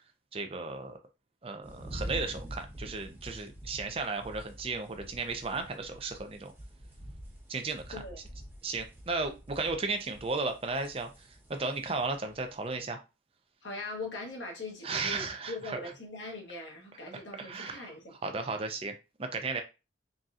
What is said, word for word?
这个呃很累的时候看，就是就是闲下来或者很静或者今天没什么安排的时候，适合那种静静的看。对，行，那我感觉我推荐挺多的了，本来想那等你看完了咱们再讨论一下。好呀，我赶紧把这几部列在我的清单里面，然后赶紧到时候去看一下。好的好的，行，那改天聊。